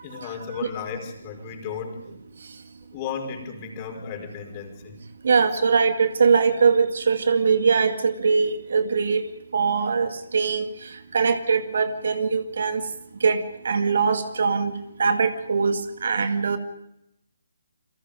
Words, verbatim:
enhance our lives, but we don't want it to become a dependency. Yeah, so right, it's a like uh, with social media, it's a great, a great for staying connected, but then you can s- get and lost on rabbit holes and uh,